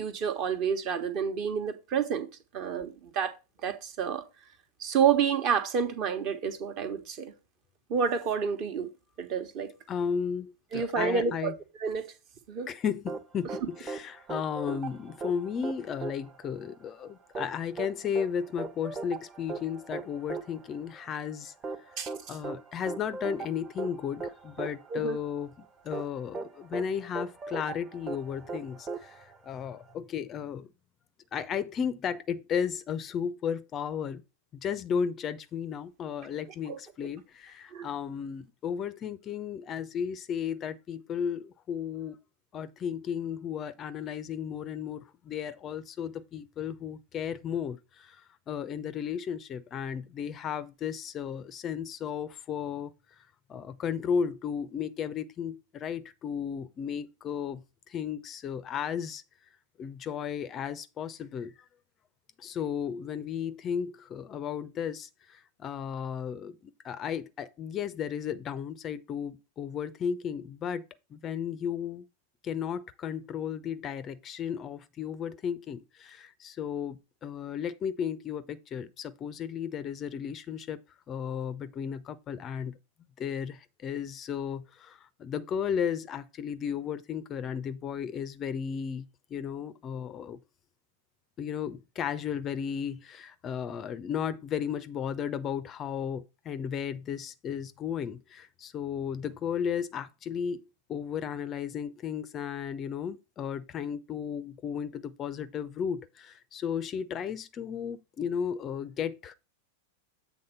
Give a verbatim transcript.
future always rather than being in the present. Uh, that that's uh, so being absent minded is what I would say. What according to you it is like? Um, Do you find I any I positive in it? Mhm. um, for me, uh, like uh, I, I can say with my personal experience that overthinking has uh, has not done anything good, but uh, uh, when I have clarity over things, uh, okay, uh, I, I think that it is a superpower. Just don't judge me now. Uh, let me explain. Um, overthinking, as we say, that people who are thinking, who are analyzing more and more, they are also the people who care more uh, in the relationship, and they have this uh, sense of uh, uh, control to make everything right, to make uh, things uh, as joy as possible. So when we think uh, about this, uh, I, I yes, there is a downside to overthinking, but when you cannot control the direction of the overthinking, so uh, let me paint you a picture. Supposedly there is a relationship uh, between a couple, and there is uh, the girl is actually the overthinker, and the boy is very, you know uh, you know casual, very uh, not very much bothered about how and where this is going. So the girl is actually over analyzing things, and you know uh, trying to go into the positive route. So she tries to, you know uh, get